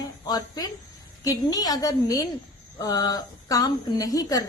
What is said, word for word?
और फिर किडनी अगर मेन काम नहीं कर